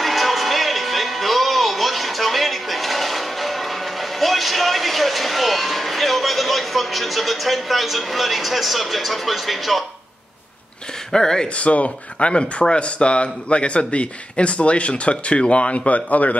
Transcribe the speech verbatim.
Nobody tells me anything. No, why should you tell me anything? Why should I be kept informed? You know, about the life functions of the ten thousand bloody test subjects I'm supposed to be in charge. All right, so I'm impressed. Uh, like I said, the installation took too long, but other than